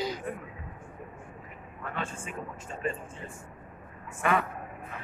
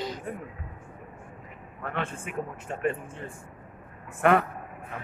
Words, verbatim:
Ah non, je sais comment tu t'appelles, Inès. Ça,